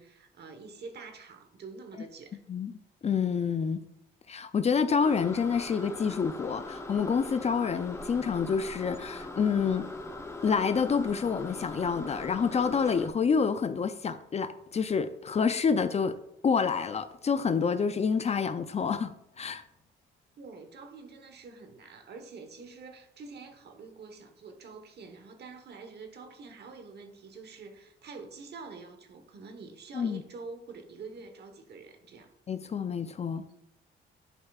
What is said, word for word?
呃，一些大厂就那么的卷。嗯，我觉得招人真的是一个技术活。我们公司招人经常就是，嗯，来的都不是我们想要的，然后招到了以后又有很多想来，就是合适的就过来了，就很多就是阴差阳错。对，招聘真的是很难，而且其实之前也考虑过想做招聘，然后但是后来觉得招聘还有一个问题就是它有绩效的要求，可能你需要一嗯，周或者一个月招几个人这样。没错，没错。